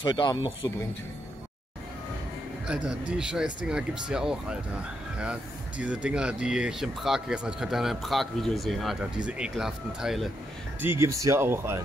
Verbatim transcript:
heute Abend noch so bringt. Alter, die Scheißdinger gibt's ja auch, Alter. Ja, diese Dinger, die ich in Prag gegessen habe, ich könnte ein Prag-Video sehen, Alter. Diese ekelhaften Teile, die gibt's ja auch, Alter.